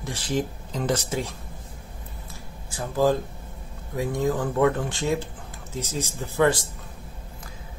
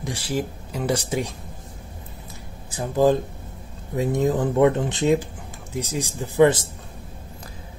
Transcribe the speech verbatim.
the ship industry. Example, when you on board on ship, this is the first